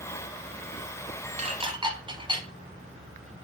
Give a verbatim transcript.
(no speech)